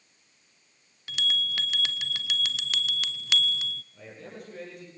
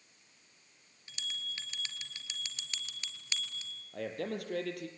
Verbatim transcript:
I have demonstrated to